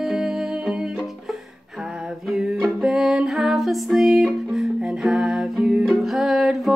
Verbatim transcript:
Have you been half asleep, and have you heard voices?